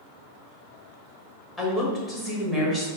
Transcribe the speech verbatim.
I looked to see the mare's